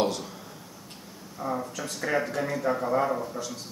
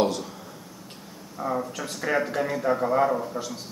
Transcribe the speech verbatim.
В чем секрет Гамида Агаларова в прошлом сезоне?